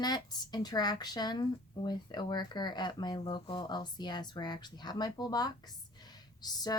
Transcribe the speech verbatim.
Net interaction with a worker at my local L C S where I actually have my pull box. So